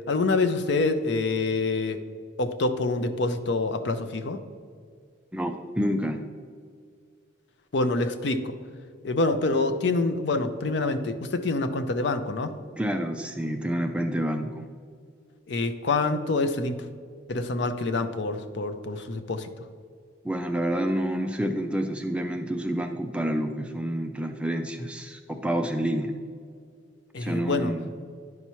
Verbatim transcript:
¿Alguna vez usted eh, optó por un depósito a plazo fijo? No, nunca. Bueno, le explico. Eh, bueno, pero tiene un, bueno, primeramente, usted tiene una cuenta de banco, ¿no? Claro, sí, tengo una cuenta de banco. Eh, ¿cuánto es el interés anual que le dan por, por, por su depósito? Bueno, la verdad no, no estoy al tanto de eso, simplemente uso el banco para lo que son transferencias o pagos en línea. O sea, Eh, no, bueno,